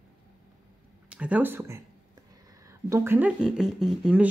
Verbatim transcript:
هذا هو السؤال. دونك هنا المجموع